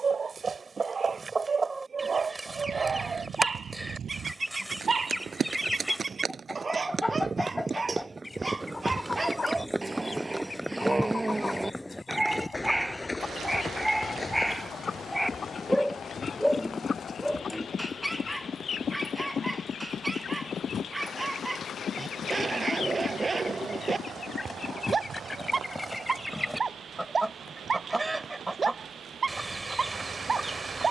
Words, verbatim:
(no speech)